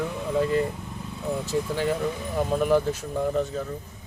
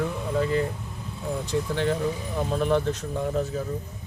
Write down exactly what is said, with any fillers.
అలాగే చైతన్య గారు, మండలాధ్యక్షుడు నాగరాజు గారు,